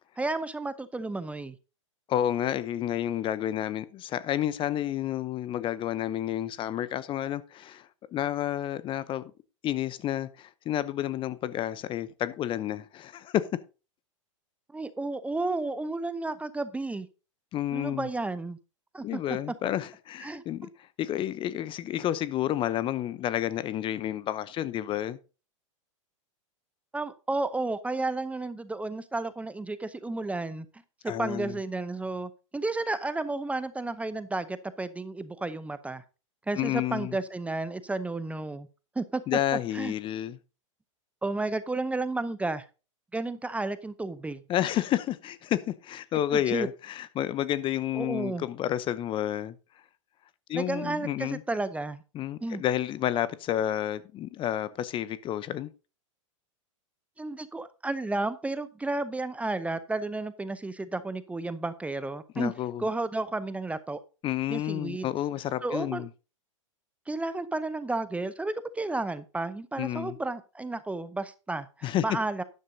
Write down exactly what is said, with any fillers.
Hayaan mo siyang matuto lumangoy. Oo nga, eh, yun nga yung gagawin namin sa I mean sana yun yung magagawa namin ngayong summer kaso nga lang nakaka nakakainis na sinabi ba naman ng PAG-ASA, eh, tag-ulan na. Ay oo, umulan nga kagabi. Ano ba Hmm, 'yan? 'di ba parang hindi ikaw i i ikaw siguro malamang talagang na-enjoy mo yung bakasyon 'di ba? Um, oo, kaya lang yung nandodoon mas lalo ko na-enjoy kasi umulan sa Ah, Pangasinan. So, hindi siya na alam mo humanap na lang kayo ng dagat na puwedeng ibuka yung mata. Kasi sa mm, Pangasinan, it's a no-no. dahil Oh my God, kulang na lang mangga, gano'n kaalat yung tubig, okey, ah, legit. ma maganda yung Oo, komparasyon mo, ah. like Yung ang alat kasi mm, talaga. hmm, Hmm, dahil malapit sa, ah, Pacific Ocean? hindi ko alam pero grabe ang alat lalo na nung pinasisid ako ni kuyang bangkero. Hmm, Naku, kuha daw kami ng lato, yung mm, seaweed. oo masarap So, yun. kailangan pala ng goggles, sabi ko ba't kailangan pa, yun pala Mm. sobrang ay naku basta maalat.